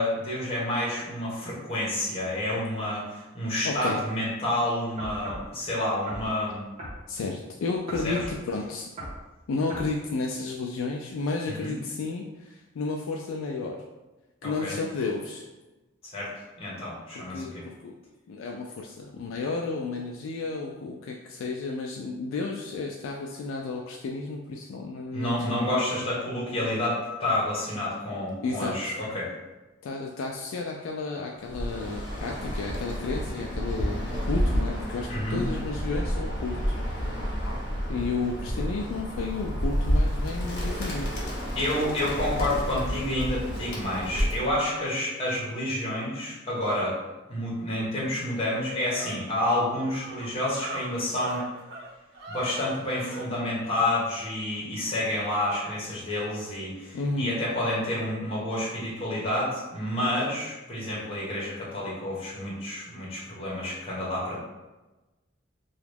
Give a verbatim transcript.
Deus é mais uma frequência, é uma, um Ok, estado mental, uma, sei lá, uma. certo. Eu acredito, Percebes? pronto, não acredito nessas religiões, mas acredito Uhum. sim numa força maior, que não Ok, são Deus, certo? E então, chamas o porque, quê? porque é uma força maior, uma energia, o, o que é que seja, mas Deus é- está relacionado ao cristianismo, por isso não, não, não Não, não discuto. gostas da coloquialidade que está relacionado com, com Exato. as. Ok. Está, está associado àquela, àquela prática, àquela crença, àquele culto, não é? Porque eu acho que todas as Uhum. religiões são culto. E o cristianismo foi o culto mais bem diretamente. Eu, eu concordo contigo e ainda te digo mais. Eu acho que as, as religiões, agora, mu- em tempos modernos, é assim, há alguns religiosos que ainda são bastante bem fundamentados e, e seguem lá as crenças deles e, e Uhum. até podem ter um- uma boa espiritualidade, mas, por exemplo, a Igreja Católica houve muitos, muitos problemas que anda lá para